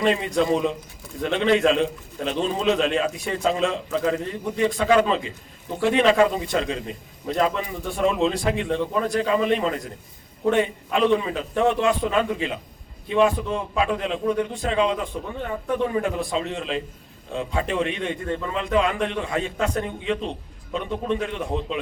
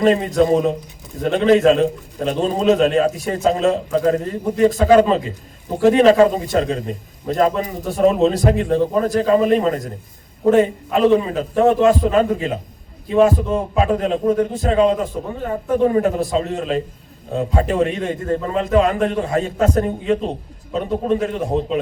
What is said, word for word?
नेहमीच जमवलं, तिचं लग्नही झालं, त्याला दोन मुलं झाली, अतिशय चांगल्या प्रकारे त्याची बुद्धी एक सकारात्मक आहे, तो कधी नकारात्मक विचार करत नाही. म्हणजे आपण जसं राहुल भाऊनी सांगितलं का कोणाच्या कामाला नाही म्हणायचं नाही, कुठे आलो दोन मिनिटात, तेव्हा तो असतो नांदूर केला किंवा असतो तो पाठवतेला कुठेतरी दुसऱ्या गावात असतो, पण आत्ता दोन मिनिटात सावळीवरला आहे, फाट्यावर इथं आहे तिथे, पण मला तेव्हा अंदाज येतो हा एक तासाने येतो, परंतु कुठून तरी तो धावत पळत